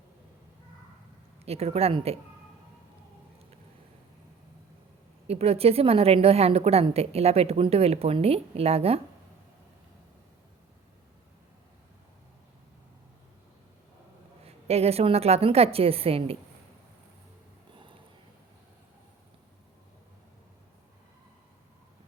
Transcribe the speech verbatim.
ఇక్కడ కూడా అంతే. ఇప్పుడు వచ్చేసి మన రెండో హ్యాండ్ కూడా అంతే, ఇలా పెట్టుకుంటూ వెళ్ళిపోండి ఇలాగా. ఎగస్ట్రా ఉన్న క్లాత్ని కట్ చేసేయండి.